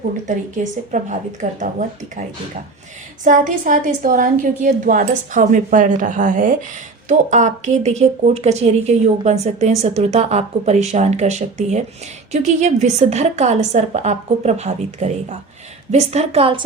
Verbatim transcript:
पूर्ण तरीके से प्रभावित करता हुआ दिखाई देगा। साथ ही साथ इस दौरान क्योंकि ये द्वादश भाव में पड़ रहा है तो आपके देखिए कोर्ट कचहरी के योग बन सकते हैं, शत्रुता आपको परेशान कर सकती है क्योंकि ये विषधर काल सर्प आपको प्रभावित करेगा। विषधर काल